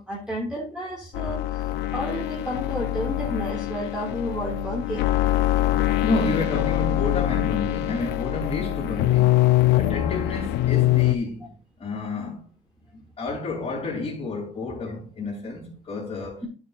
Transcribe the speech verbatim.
Attentiveness? Uh, how did we come to attentiveness while talking about bunking? No, we were talking about boredom and bunking. I mean, boredom leads to bunking. Attentiveness is the uh, alter alter ego or boredom in a sense, because uh,